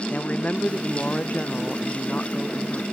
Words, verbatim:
Now remember that you are a general and do not go and hurt